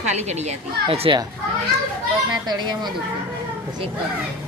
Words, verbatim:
खाली चढ़ी जाती। अच्छा, बस मैं तड़िया में दुखी एक बार